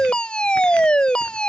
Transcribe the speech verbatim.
(no speech)